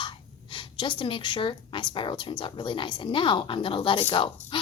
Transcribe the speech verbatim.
just to make sure my spiral turns out really nice. And now I'm going to let it go.